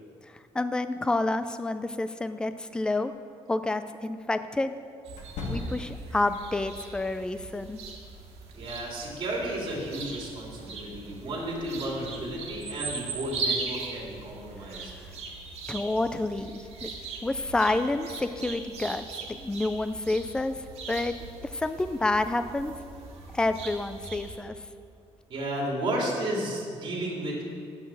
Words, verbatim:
And then call us when the system gets slow or gets infected. We push updates for a reason. Yeah, security is a huge responsibility. One little vulnerability and the whole network can be compromised. Totally. Like, with silent security guards, like no one sees us, but if something bad happens, everyone sees us. Yeah, the worst is dealing with